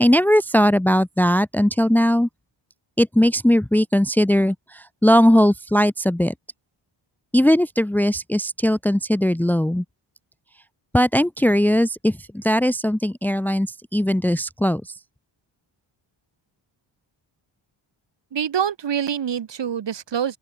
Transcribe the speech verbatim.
I never thought about that until now. It makes me reconsider long haul flights a bit, even if the risk is still considered low. But I'm curious if that is something airlines even disclose. They don't really need to disclose